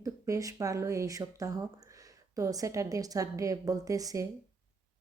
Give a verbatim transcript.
কিন্তু বেশ ভালো এই সপ্তাহ। তো স্যাটারডে সানডে বলতেছে